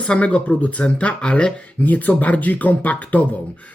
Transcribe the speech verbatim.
samego producenta, ale nieco bardziej kompaktową.